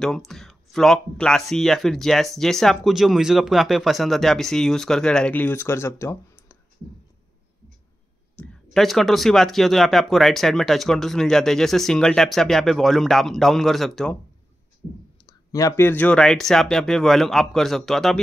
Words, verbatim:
सकते हो, flock, classy या फिर जैस, जैसे आपको जो म्यूज़िक आपको यहाँ पे पसंद आते हैं आप इसे यूज़ करके डायरेक्टली यूज़ कर सकते हो। टच कंट्रोल्स की बात किया तो यहाँ पे आपको राइट साइड में टच कंट्रोल्स मिल जाते हैं, जैसे सिंगल टैप से आप यहाँ पे वॉल्यूम डाउन कर सकते हो, या फिर जो राइट से आप यहाँ पे वॉल्यूम अप कर सकते हो। तो अभी